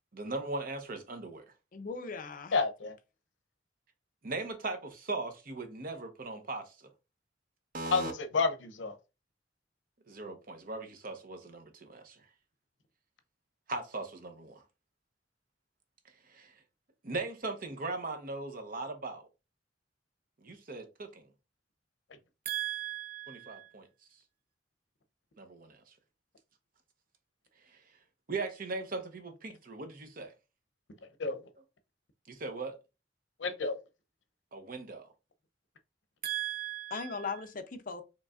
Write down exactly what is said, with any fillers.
The number one answer is underwear. Booyah. Yeah, yeah. Name a type of sauce you would never put on pasta. I was gonna say barbecue sauce. Zero points. Barbecue sauce was the number two answer. Hot sauce was number one. Name something grandma knows a lot about. You said cooking. twenty-five points. Number one answer. We asked you name something people peek through. What did you say? Window. You said what? Window. A window. I ain't gonna lie, I would have said peephole.